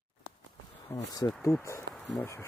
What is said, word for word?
Оце тут, бачиш,